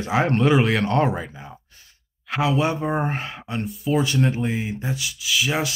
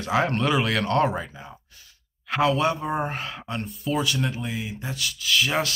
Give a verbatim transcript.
I am literally in awe right now. However, unfortunately, that's just